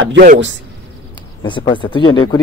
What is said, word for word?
byose. Ese pastor tugendeye kuri